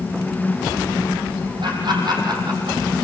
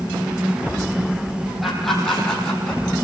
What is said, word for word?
(no speech)